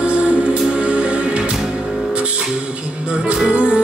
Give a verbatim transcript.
(no speech)